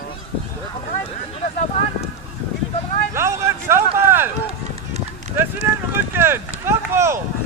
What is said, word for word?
Lauren, schau mal! Das sind ja im Rücken! Komm hoch!